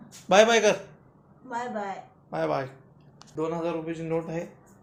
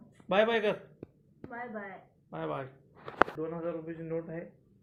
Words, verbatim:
Bye bye कर. Bye bye bye bye. दोन हजार रुपयाची नोट आहे.